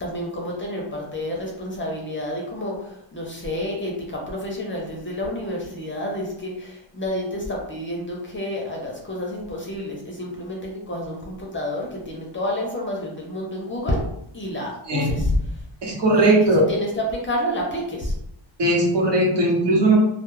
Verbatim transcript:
también como tener parte de responsabilidad y como, no sé, ética profesional desde la universidad. Es que nadie te está pidiendo que hagas cosas imposibles, es simplemente que cojas un computador que tiene toda la información del mundo en Google y la Eh, uses. es Y si correcto, tienes que aplicarlo, la apliques. es correcto. Incluso